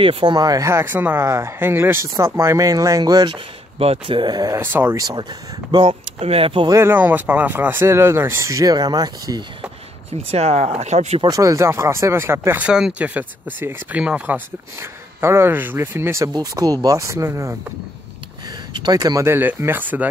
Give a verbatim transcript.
For my accent, uh, English, it's not my main language, but uh, sorry, sorry. Bon, mais pour vrai, là, on va se parler en français, là, d'un sujet vraiment qui, qui me tient à, à cœur. Puis j'ai pas le choix de le dire en français parce que la personne qui a fait ça s'est exprimée en français. Alors là, je voulais filmer ce beau school bus, là. là. Je suis peut-être le modèle Mercedes.